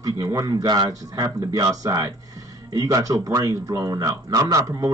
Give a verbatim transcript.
speaking, one of them guys just happened to be outside, and you got your brains blown out. Now, I'm not promoting